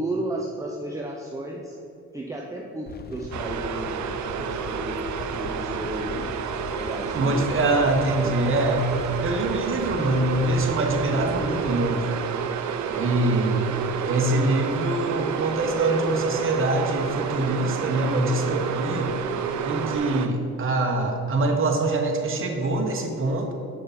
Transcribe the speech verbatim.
futuro, as próximas gerações, fiquem até puto dos países. Modificar, entendi, é. Eu li um livro, mano, esse chama Admirável Mundo. E esse livro conta a história de uma sociedade futurista, né, uma distopia, em que a, a manipulação genética chegou nesse ponto